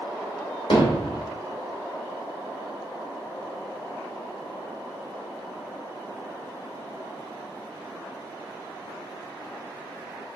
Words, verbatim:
(no speech)